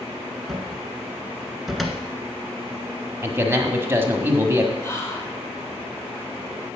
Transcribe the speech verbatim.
And can that which does no evil be able